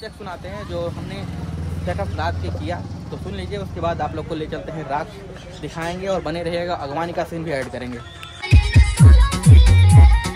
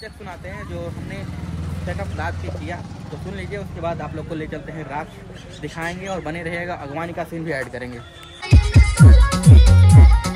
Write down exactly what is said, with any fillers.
Check सुनाते हैं जो हमने सेटअप रात के किया, तो सुन लीजिए। उसके बाद आप लोग को ले चलते हैं रात दिखाएंगे और बने रहेगा, अगवानी का सीन भी ऐड करेंगे।